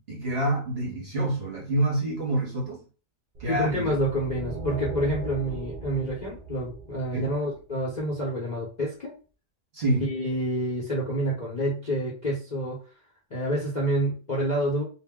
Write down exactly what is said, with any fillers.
y queda delicioso. La quinoa así como risotto. ¿Y por qué más lo combinas? Porque, por ejemplo, en mi, en mi región lo, uh, llamamos, lo hacemos algo llamado pesque. Sí. Y se lo combina con leche, queso. Eh, a veces también por el lado